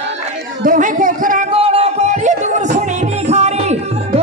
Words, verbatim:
दोहे पोखरा गोला गोली दूर सुनी दी खारी